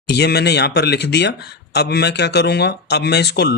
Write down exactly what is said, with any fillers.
ये मैंने यहाँ पर लिख दिया। अब मैं क्या करूँगा, अब मैं इसको